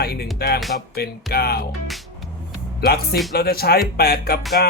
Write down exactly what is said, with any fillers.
อีกหนึ่งแต้มครับเป็นเก้าหลักสิบเราจะใช้แปดกับเก้า